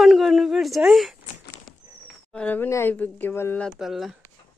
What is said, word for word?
Phone गर्नुपर्छ है। घर पनि आइपुग्यो बल्ल तल्ल।